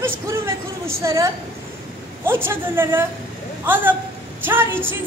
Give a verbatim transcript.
Kurum ve kuruluşları o çadırları alıp kar için